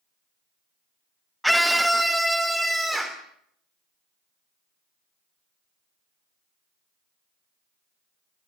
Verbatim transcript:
(no speech)